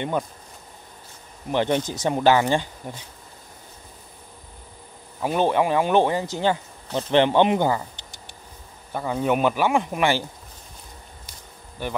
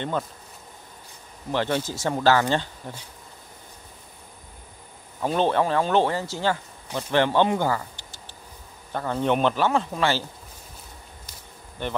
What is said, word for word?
Mật mở cho anh chị xem một đàn nhá. Đây. Ong lội, ong này ong lội nha anh chị nhá. Mật về âm cả. Chắc là nhiều mật lắm hôm nay.